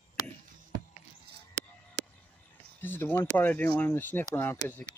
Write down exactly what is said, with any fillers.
This is the one part I didn't want him to sniff around because the